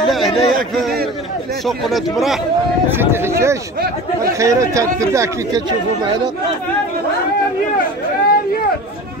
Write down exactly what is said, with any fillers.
لا هنايا في سوق ولاد براح سيدي حجاج الخيرات تاع الدباع كي كتشوفوا معنا.